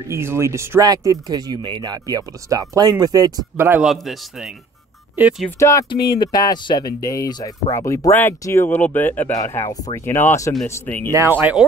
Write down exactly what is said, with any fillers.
easily distracted because you may not be able to stop playing with it, but I love this thing. If you've talked to me in the past seven days, I've probably bragged to you a little bit about how freaking awesome this thing is. Now, I ordered